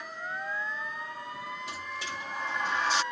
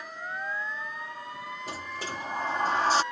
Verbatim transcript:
(no speech)